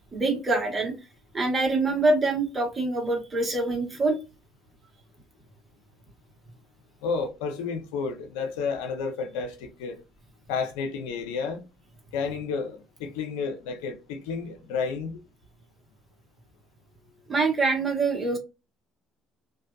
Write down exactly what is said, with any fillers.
big garden, and I remember them talking about preserving food. Oh, pursuing food. That's uh, another fantastic, uh, fascinating area. Canning, uh, pickling, uh, like a pickling, drying. My grandmother used